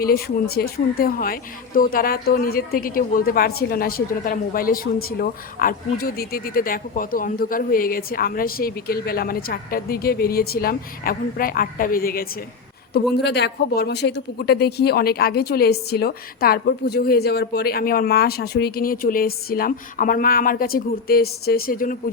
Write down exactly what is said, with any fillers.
মিলে শুনছে শুনতে হয়, তো তারা তো নিজের থেকে কেউ বলতে পারছিল না, সেই জন্য তারা মোবাইলে শুনছিল। আর পুজো দিতে দিতে দেখো কত অন্ধকার হয়ে গেছে। আমরা সেই বিকেলবেলা মানে চারটার দিকে বেরিয়েছিলাম, এখন প্রায় আটটা বেজে গেছে। তো বন্ধুরা দেখো, বর্মশাই তো পুকুরটা দেখিয়ে অনেক আগে চলে এসেছিলো। তারপর পুজো হয়ে যাওয়ার পরে আমি আমার মা শাশুড়িকে নিয়ে চলে এসেছিলাম। আমার মা আমার কাছে ঘুরতে এসছে, সেই জন্য